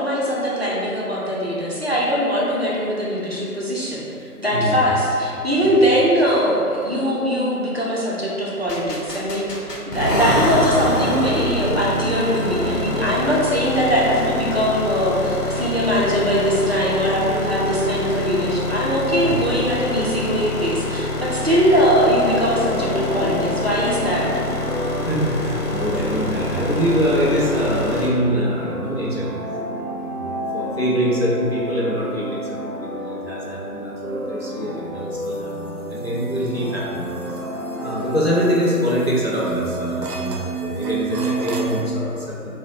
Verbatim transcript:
Advice on the climbing above the ladder. Say, I don't want to get into the leadership position that fast. Even then, uh, you you become a subject of politics. I mean, that, that is also something very uh, dear to me. I mean, I'm not saying that I have to become a senior manager by this time or I have to have this kind of a leadership. I'm okay going at an easy going pace, but still uh, you become a subject of politics. Why is that? I believe uh, it is uh, human uh, nature. For favoring certain people and not favoring certain people, it has happened throughout the history and it will still happen. And it will keep happening. Uh, because everything is politics around us. Uh, even if it's